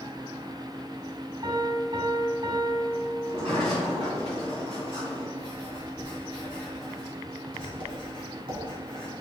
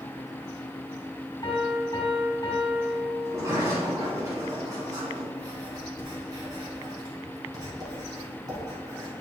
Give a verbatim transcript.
(no speech)